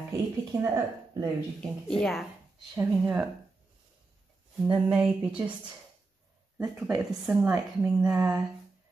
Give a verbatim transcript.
Are you picking that up, Lou? Do you think? Is yeah. It showing up? And then maybe just a little bit of the sunlight coming there.